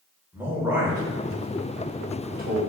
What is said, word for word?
All right. Told